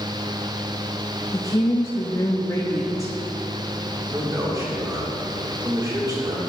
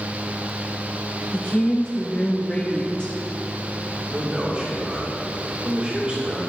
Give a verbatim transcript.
He came into the room radiant. No doubt she ran. When the ship's done,